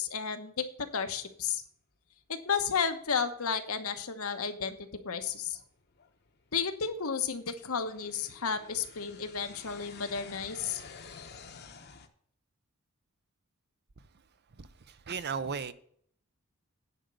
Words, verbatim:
and dictatorships. It must have felt like a national identity crisis. Do you think losing the colonies helped Spain eventually modernize? In a way,